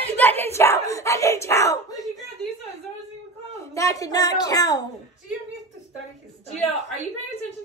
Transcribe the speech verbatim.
That didn't count. That didn't count. Look, you got these ones. Those are even close. That did not oh, no. count. Gio needs to study his stuff. Gio, are you paying attention?